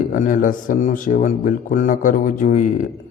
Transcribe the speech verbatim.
અને લસણનું સેવન બિલકુલ ન કરવું જોઈએ।